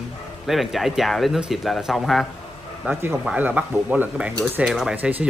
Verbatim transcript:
lấy bàn chải chà lấy nước xịt lại là xong ha. Đó, chứ không phải là bắt buộc mỗi lần các bạn rửa xe là các bạn sẽ sử dụng